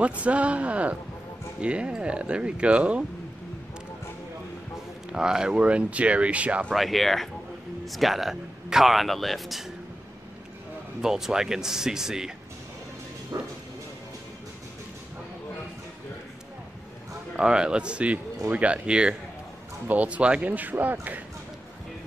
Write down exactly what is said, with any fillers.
What's up? Yeah, there we go. Alright, we're in Jerry's shop right here. It's got a car on the lift. Volkswagen C C. Alright, let's see what we got here. Volkswagen truck.